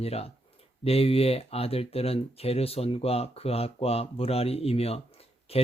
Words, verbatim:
아니라 레위의 아들들은 게르손과 그핫과 무라리이며